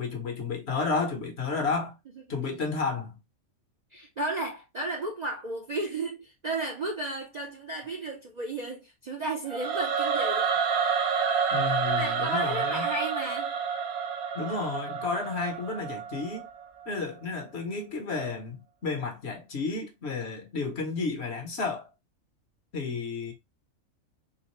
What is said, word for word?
chuẩn bị chuẩn bị tới đó, chuẩn bị tới rồi đó. Chuẩn bị tinh thần. Đó là đó là bước ngoặt của phim. Đó là bước uh, cho chúng ta biết được chuẩn bị uh, chúng ta sẽ đến phần kinh dị. Ừ, là coi rất là hay mà. Đúng rồi, coi rất là hay, cũng rất là giải trí. Nên là, nên là tôi nghĩ cái về về mặt giải trí, về điều kinh dị và đáng sợ thì